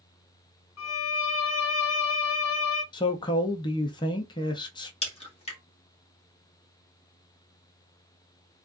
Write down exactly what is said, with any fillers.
So cold, do you think? Asks